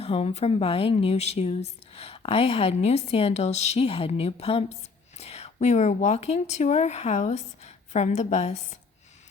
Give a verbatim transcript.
home from buying new shoes. I had new sandals, she had new pumps. We were walking to our house from the bus.